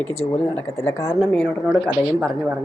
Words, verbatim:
എനിക്ക് ജോലി നടക്കത്തില്ല. കാരണം മീനൂട്ടനോട് കഥയും പറഞ്ഞു പറഞ്ഞു